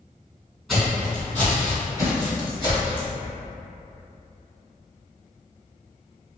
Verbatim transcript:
(no speech)